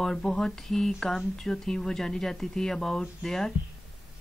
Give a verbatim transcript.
और बहुत ही काम जो थी वो जानी जाती थी अबाउट देयर